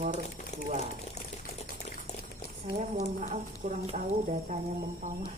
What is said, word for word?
nomor dua. Saya mohon maaf kurang tahu datanya Mempawah.